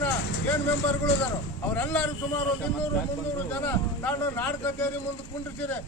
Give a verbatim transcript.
ಏನ್ ಮೆಂಬರ್ಗಳು ಇದಾರೋ ಅವರೆಲ್ಲರೂ ಸುಮಾರು ಒಂದು ಇನ್ನೂರು ಮುನ್ನೂರು ಜನ ನಾನು ನಾಡ ಕಚೇರಿ ಮುಂದೆ ಕುಂಡ್ರಿಸಿದೆ.